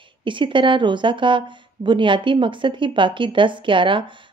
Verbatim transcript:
इसी तरह रोज़ा का बुनियादी मकसद ही बाकी दस ग्यारह